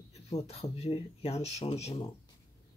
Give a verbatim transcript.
votre vue, il y a un changement.